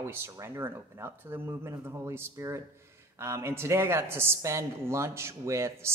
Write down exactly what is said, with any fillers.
We surrender and open up to the movement of the Holy Spirit. Um, and today I got to spend lunch with